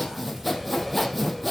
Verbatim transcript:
(no speech)